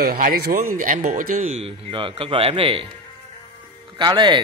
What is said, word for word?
Hai chân xuống em bộ chứ. Rồi cất rồi em đi. Cất cao lên.